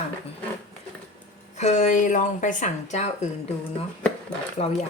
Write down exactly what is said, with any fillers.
เคยลองไปสั่งเจ้าอื่นดูเนาะแบบเราอยาก